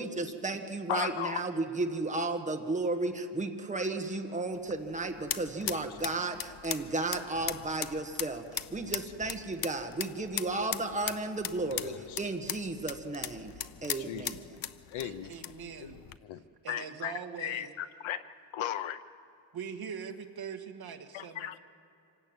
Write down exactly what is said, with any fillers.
We just thank you right now. We give you all the glory. We praise you on tonight because you are God and God all by yourself. We just thank you, God. We give you all the honor and the glory in Jesus' name. Amen. Amen. Amen. And as always, glory. We here every Thursday night at seven.